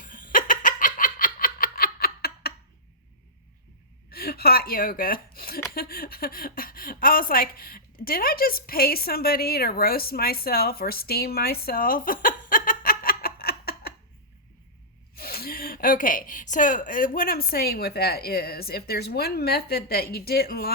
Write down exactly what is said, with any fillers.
Hot yoga. I was like, did I just pay somebody to roast myself or steam myself? Okay, so uh, what I'm saying with that is, if there's one method that you didn't like,